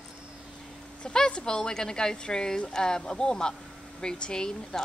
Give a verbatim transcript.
So first of all, we're going to go through um, a warm-up routine that